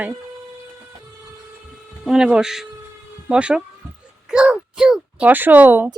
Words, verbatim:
ওখানে বস বসো বসো